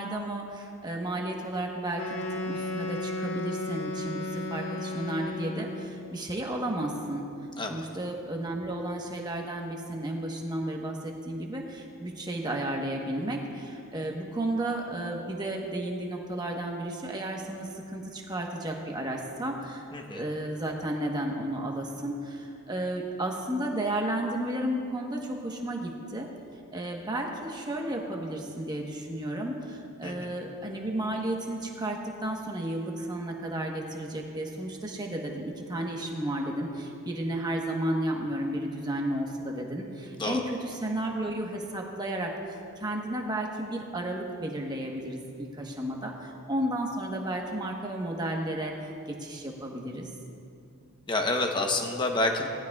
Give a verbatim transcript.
Ama e, maliyet olarak belki bir tık üstüne de çıkabilir senin için. Bu sırf arkadaşın önerdi diye de bir şeyi alamazsın. Evet. Sonuçta önemli olan şeylerden biri senin en başından beri bahsettiğin gibi bütçeyi de ayarlayabilmek. E, bu konuda e, bir de değindiği noktalardan biri şu, eğer sana sıkıntı çıkartacak bir araçsa e, zaten neden onu alasın. E, aslında değerlendirmelerin bu konuda çok hoşuma gitti. E, belki şöyle yapabilirsin diye düşünüyorum. Ee, hani bir maliyetini çıkarttıktan sonra yıllık sana ne kadar getirecek diye. Sonuçta şey de dedin, iki tane işim var dedin. Birini her zaman yapmıyorum, biri düzenli olsa da dedin. Doğru. En kötü senaryoyu hesaplayarak kendine belki bir aralık belirleyebiliriz ilk aşamada. Ondan sonra da belki marka ve modellere geçiş yapabiliriz. Ya evet, aslında belki